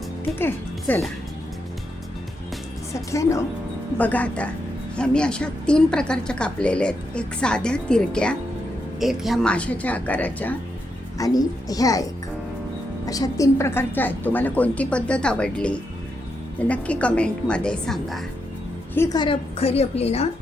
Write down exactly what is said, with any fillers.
ठीक आहे. चला सख्यानो, बघा आता ह्या मी अशा तीन प्रकारच्या कापलेल्या आहेत. एक साध्या तिरक्या, एक ह्या माशाच्या आकाराच्या, आणि ह्या एक. अशा तीन प्रकारच्या आहेत. तुम्हाला कोणती पद्धत आवडली तर नक्की कमेंटमध्ये सांगा. ही खरं खरी आपली ना